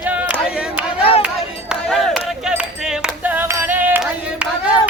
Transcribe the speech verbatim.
மறக்க விட்டு வந்தவனே